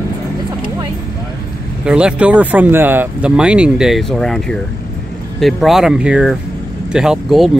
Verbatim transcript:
It's a boy. They're left over from the, the mining days around here. They brought them here to help gold